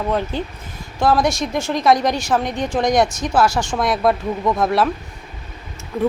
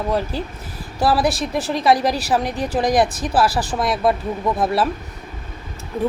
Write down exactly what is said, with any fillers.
যাবো আর কি। তো আমাদের সিদ্ধেশ্বরী কালীবাড়ির সামনে দিয়ে চলে যাচ্ছি, তো আসার সময় একবার ঢুকবো ভাবলাম।